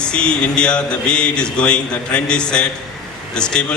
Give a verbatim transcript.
See India, the way it is going, the trend is set, the stable